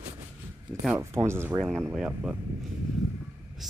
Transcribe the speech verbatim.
It kind of forms as a railing on the way up, but